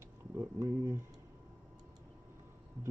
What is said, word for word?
Let me